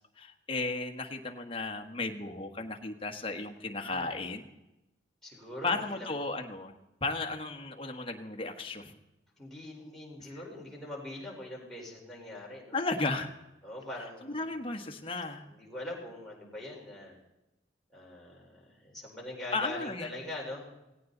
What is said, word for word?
Eh, nakita mo na may buhok kang nakita sa iyong kinakain? Siguro Paano mo hindi lang 'to ano, paano anong una mong naging reaksyon? Hindi hindi siguro hindi ko na mabilang kung ilang beses nangyari 'no. Talaga? Oo, parang Ilang beses na? hindi ko alam kung ano ba 'yan, ah, ah, saan ba Paano nanggagaling nangyari? talaga 'no.